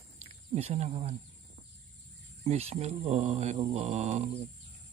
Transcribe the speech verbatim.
Di sana kawan. Bismillah, ya Allah.